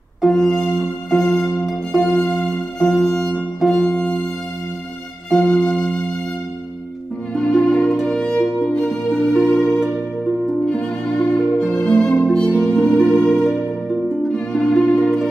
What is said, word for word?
(no speech)